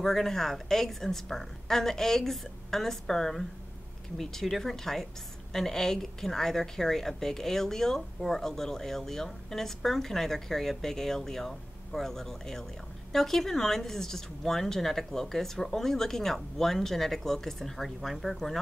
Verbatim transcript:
we're going to have eggs and sperm. And the eggs and the sperm can be two different types. An egg can either carry a big A allele or a little A allele, and a sperm can either carry a big A allele or a little A allele. Now keep in mind this is just one genetic locus. We're only looking at one genetic locus in Hardy-Weinberg. We're not